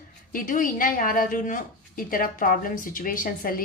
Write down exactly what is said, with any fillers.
ಇದು ಇನ್ನು ಯಾರಾದ್ರೂ ಈ ಥರ ಪ್ರಾಬ್ಲಮ್ ಸಿಚುವೇಶನ್ಸಲ್ಲಿ